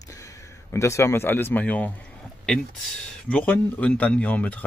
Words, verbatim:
Und das werden wir jetzt alles mal hier entwirren und dann hier mit